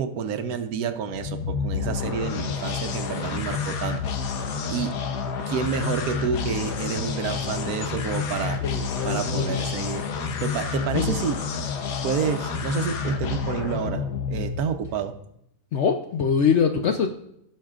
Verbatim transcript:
ponerme al día con eso, pues, con esa serie de mi infancia que en verdad me marcó tanto. Y quién mejor que tú, que eres un gran fan de eso, como para, para poder seguir. ¿Te, ¿Te parece si puedes, no sé si estés disponible ahora, eh, estás ocupado? No, puedo ir a tu casa.